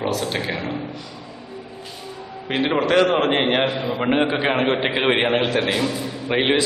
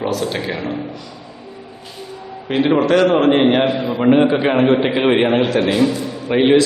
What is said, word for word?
ക്ലോസറ്റൊക്കെയാണ്. അപ്പോൾ ഇതിൻ്റെ പ്രത്യേകത എന്ന് പറഞ്ഞു കഴിഞ്ഞാൽ പെണ്ണുങ്ങൾക്കൊക്കെ ആണെങ്കിൽ ഒറ്റയ്ക്കൊക്കെ വരികയാണെങ്കിൽ തന്നെയും റെയിൽവേ